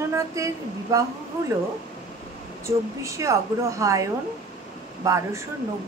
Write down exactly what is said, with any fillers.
রবীন্দ্রনাথের বিবাহ হলো চব্বিশে অগ্রহায়ণ বারোশো নব্বই